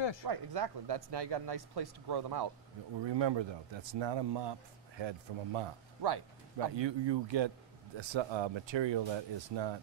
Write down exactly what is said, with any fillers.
fish. Right, exactly. That's now you got a nice place to grow them out. Well, remember though, that's not a mop head from a mop. Right. Right. Um, you you get a uh, material that is not